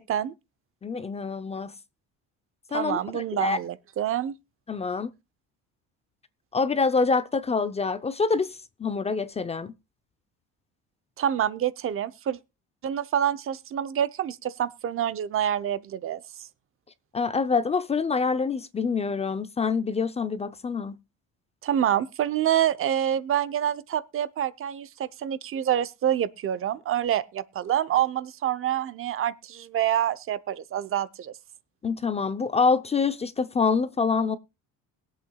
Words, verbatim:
Sen? Değil mi? İnanılmaz. Sen onu Tamam, bunu da söyle. hallettim. Tamam. O biraz ocakta kalacak. O sırada biz hamura geçelim. Tamam, geçelim. Fırını falan çalıştırmamız gerekiyor mu? İstiyorsan fırını önceden ayarlayabiliriz. Eee, evet ama fırının ayarlarını hiç bilmiyorum. Sen biliyorsan bir baksana. Tamam. Fırını e, ben genelde tatlı yaparken yüz seksen iki yüz arası yapıyorum. Öyle yapalım. Olmadı sonra hani artırır veya şey yaparız, azaltırız. Tamam. Bu alt üst işte fanlı falan